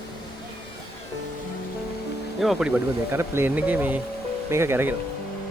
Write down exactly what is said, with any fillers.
මේවා පොඩි බඩුව දෙක අර ප්ලේන් එකේ මේ මේක කැරගෙනවා.